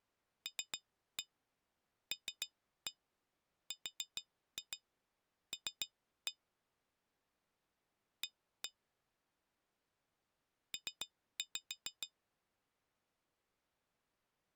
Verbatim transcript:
(no speech)